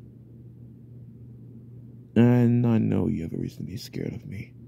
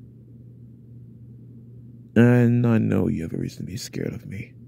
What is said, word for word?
And I know you have a reason to be scared of me.